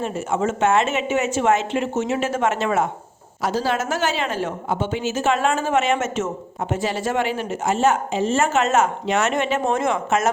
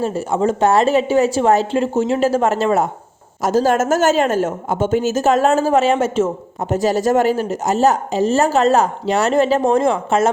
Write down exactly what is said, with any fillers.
അവള് പാഡ് കെട്ടിവെച്ച് വയറ്റിലൊരു കുഞ്ഞുണ്ടെന്ന് പറഞ്ഞവളാ. അത് നടന്ന കാര്യമാണല്ലോ. അപ്പൊ പിന്നെ ഇത് കള്ളാണെന്ന് പറയാൻ പറ്റുമോ? അപ്പൊ ജലജ പറയുന്നുണ്ട്, അല്ല എല്ലാം കള്ളാ, ഞാനും എൻ്റെ മോനുമാ കള്ളം